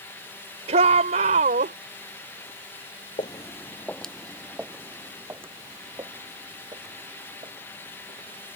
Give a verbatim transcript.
Come on!